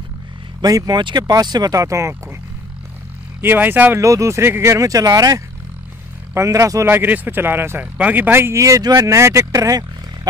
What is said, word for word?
वहीं पहुंच के पास से बताता हूँ आपको। ये भाई साहब लो दूसरे के गियर में चला रहा है, पंद्रह सोलह की रेस पे चला रहा है शायद। बाकी भाई ये जो है नया ट्रैक्टर है,